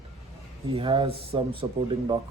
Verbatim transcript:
He has some supporting documents.